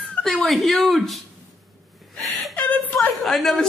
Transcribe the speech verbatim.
They were huge. And it's like I never